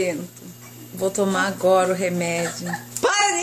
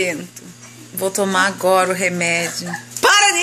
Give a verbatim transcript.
Vou tomar agora o remédio.